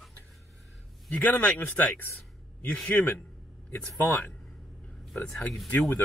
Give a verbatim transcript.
You're going to make mistakes. You're human. It's fine. But it's how you deal with those